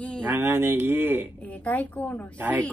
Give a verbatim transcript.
長ネギ、えー、大根おろし、大根